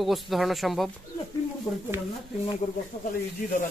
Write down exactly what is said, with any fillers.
গোস্ত ধরানো সম্ভব? তিন মণ করে পেলাম না, তিন মণ করে গোস্ত তাহলে ইজি ধরা